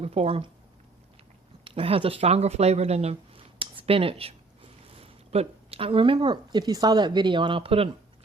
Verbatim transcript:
before. It has a stronger flavor than the spinach. But I remember, if you saw that video, and I'll put an,